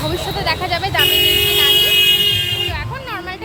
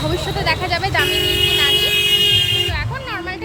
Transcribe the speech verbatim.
ভবিষ্যতে দেখা যাবে দামি নিই কি না নিই। তো এখন নর্মালটা